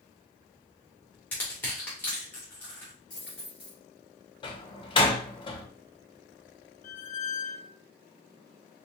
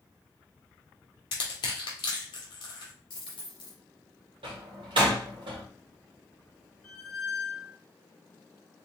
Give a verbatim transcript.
(no speech)